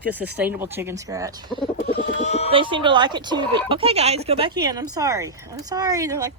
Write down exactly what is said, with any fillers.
A sustainable chicken scratch. They seem to like it too, but okay guys, go back in. I'm sorry. I'm sorry. They're like